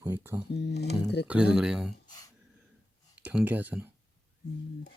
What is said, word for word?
보니까. 음, 응, 그래서 그래요. 경계하잖아. 음.